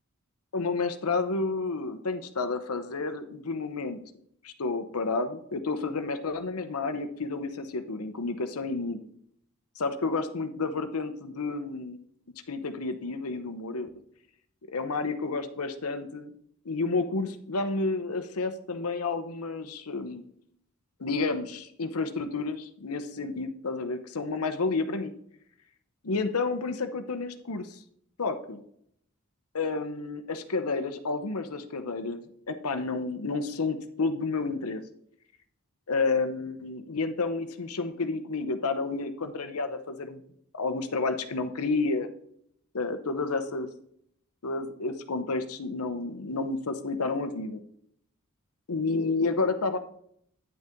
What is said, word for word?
O meu mestrado tenho estado a fazer, de momento estou parado. Eu estou a fazer mestrado na mesma área que fiz a licenciatura, em Comunicação e Mídia. Sabes que eu gosto muito da vertente de, de escrita criativa e do humor. É uma área que eu gosto bastante e o meu curso dá-me acesso também a algumas, hum, digamos, infraestruturas nesse sentido, estás a ver, que são uma mais-valia para mim. E então, por isso é que eu estou neste curso. Toque. Hum, as cadeiras, algumas das cadeiras, epá, não, não são de todo do meu interesse. Hum, e então isso mexeu um bocadinho comigo, eu estar ali contrariado a fazer alguns trabalhos que não queria, uh, todas essas, todos esses contextos não, não me facilitaram a vida. E agora estava